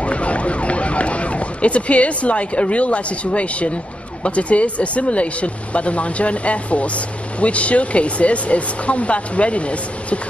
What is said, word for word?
It appears like a real-life situation, but it is a simulation by the Nigerian Air Force, which showcases its combat readiness to